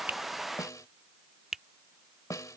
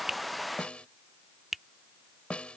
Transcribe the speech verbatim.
(no speech)